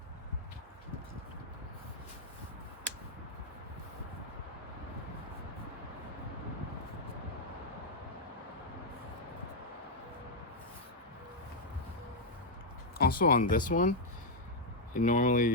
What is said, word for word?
Also on this one, you normally